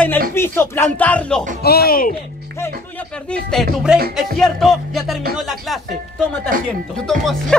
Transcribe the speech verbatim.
en el piso, plantarlo. Oh. Hey, tú ya perdiste, tu break es cierto, ya terminó la clase. Tómate asiento. Yo tomo asiento.